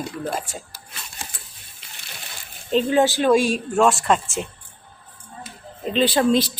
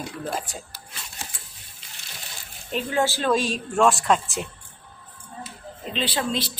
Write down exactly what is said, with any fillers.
গুলো আছে, এগুলো আসলে ওই রস খাচ্ছে, এগুলো সব মিষ্টি